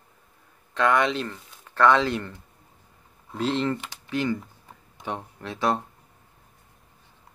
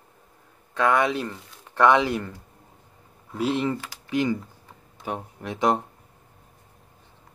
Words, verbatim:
Kalim, kalim, being pinned. To, ito.